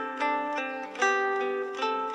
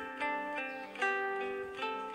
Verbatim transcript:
(no speech)